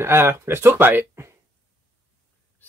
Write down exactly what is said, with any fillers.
Uh, let's talk about it.